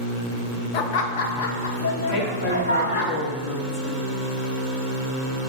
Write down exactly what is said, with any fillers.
Expert